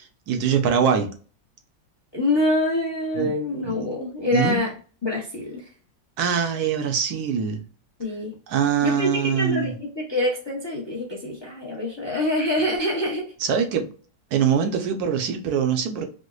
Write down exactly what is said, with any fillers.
¿Y el tuyo es Paraguay? No, no, era Brasil. Ah, es Brasil. Sí. Ah. Yo pensé que cuando dijiste que era extenso y te dije que sí, dije, ay, a ver. ¿Sabes que en un momento fui por Brasil, pero no sé por